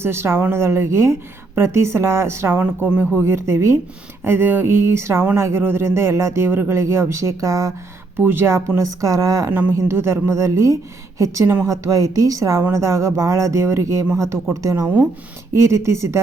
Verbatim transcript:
ಶ್ರಾವಣದೊಳಗೆ ಪ್ರತಿ ಸಲ ಶ್ರಾವಣಕ್ಕೊಮ್ಮೆ ಹೋಗಿರ್ತೀವಿ. ಇದು ಈ ಶ್ರಾವಣ ಆಗಿರೋದ್ರಿಂದ ಎಲ್ಲ ದೇವರುಗಳಿಗೆ ಅಭಿಷೇಕ ಪೂಜಾ ಪುನಸ್ಕಾರ ನಮ್ಮ ಹಿಂದೂ ಧರ್ಮದಲ್ಲಿ ಹೆಚ್ಚಿನ ಮಹತ್ವ ಐತಿ. ಶ್ರಾವಣದಾಗ ಭಾಳ ದೇವರಿಗೆ ಮಹತ್ವ ಕೊಡ್ತೇವೆ ನಾವು. ಈ ರೀತಿ ಸಿದ್ಧ